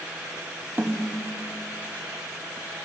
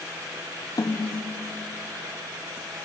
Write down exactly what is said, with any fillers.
(no speech)